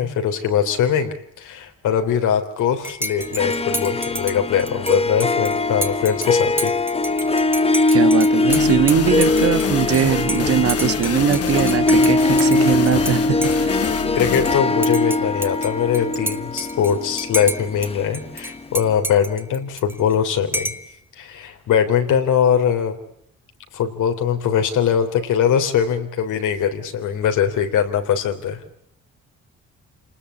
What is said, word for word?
फिर उसके बाद स्विमिंग, और अभी रात को लेट नाइट फुटबॉल खेलने का प्लान बन रहा है फ्रेंड्स फ्रेंड्स के साथ ही। क्या बात है भाई, स्विमिंग भी करते हो आप? मुझे मुझे ना तो स्विमिंग आती है ना क्रिकेट ठीक से खेलना आता है। क्रिकेट तो मुझे भी इतना नहीं आता, मेरे तीन स्पोर्ट्स लाइफ में मेन रहे, बैडमिंटन, फुटबॉल और स्विमिंग। बैडमिंटन और फुटबॉल तो मैं प्रोफेशनल लेवल तक खेला था, स्विमिंग कभी नहीं करी, स्विमिंग बस ऐसे ही करना पसंद है।